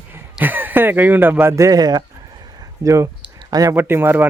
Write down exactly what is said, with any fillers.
કયું ના બાંધે જો અહીંયા પટ્ટી મારવાની